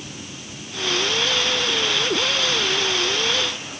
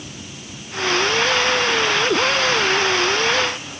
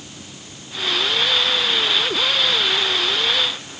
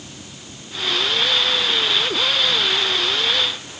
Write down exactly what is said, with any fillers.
(no speech)